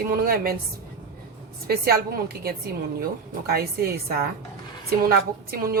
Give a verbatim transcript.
Si moun remen spécial pour moun qui gen ti moun yo. Donc a essayer ça. Ti moun ti moun yo